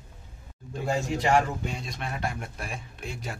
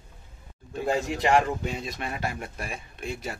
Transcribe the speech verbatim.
तो गाइस ये चार रुपए हैं जिसमें ना टाइम लगता है, तो एक जाता